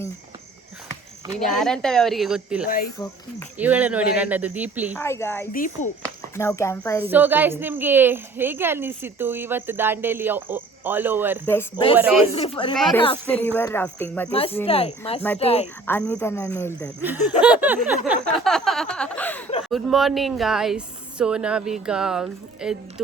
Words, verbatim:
ನೀನು ಯಾರಂತವೇ ಅವರಿಗೆ ಗೊತ್ತಿಲ್ಲ. ಇವಳ ನೋಡಿ ನನ್ನದು ದೀಪ್ಲಿ ದೀಪು. ನಾವು ಕ್ಯಾಂಪ್ ಫೈರ್. ಸೊ ಗೈಸ್, ನಿಮ್ಗೆ ಹೇಗೆ ಅನಿಸಿತು ಇವತ್ತು Dandeli all over? Best river rafting ಮತ್ತೆ ಸ್ವಿಮ್ಮಿಂಗ್ ಮತ್ತೆ ಅನ್ವಿತಾ ನಾನು ಹೇಳ್ತಾರೆ. Good morning guys. ಸೊ ನಾವೀಗ ಎದ್ದು